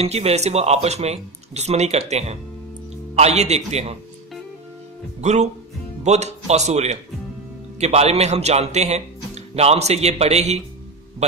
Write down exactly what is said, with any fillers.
इनकी वजह से वो आपस में दुश्मनी करते हैं। आइए देखते हैं। गुरु, बुध और सूर्य के बारे में हम जानते हैं। नाम से ये बड़े ही